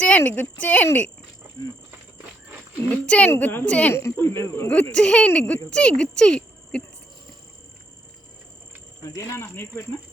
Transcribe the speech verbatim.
గుచ్చేయండి గుచ్చేయండి గుచ్చేయండి గుచ్చేయండి గుచ్చేయండి గుచ్చి గుచ్చి